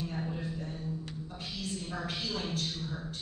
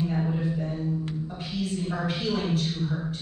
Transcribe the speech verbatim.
that would have been appeasing or appealing to her. To